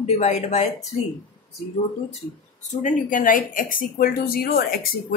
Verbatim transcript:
divide by three. zero to three. Student, you can write x equal to zero or x equal